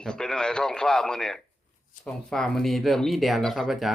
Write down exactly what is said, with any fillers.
เป็นอะไรท้องฟ้ามื้อนี้ท้องฟ้ามื้อนี้เริ่มมีแดดแล้วครับอาจารย์